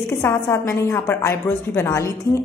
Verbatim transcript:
इसके साथ साथ मैंने यहाँ पर आईब्रोज भी बना ली थी।